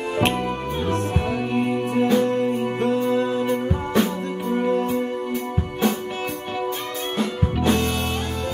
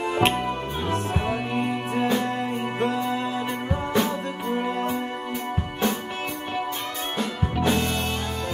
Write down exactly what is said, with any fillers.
(no speech)